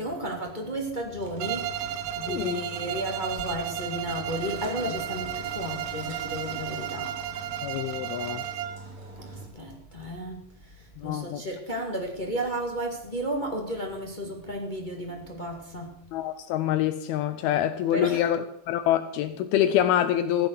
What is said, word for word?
Comunque hanno fatto due stagioni di Real Housewives di Napoli, allora ci stanno più oggi, se ti devo dire la verità. Aspetta, eh. Lo no, sto no. cercando perché Real Housewives di Roma, oddio, l'hanno messo su Prime Video, divento pazza. No, sta malissimo, cioè è tipo l'unica cosa che farò oggi. Tutte le chiamate che devo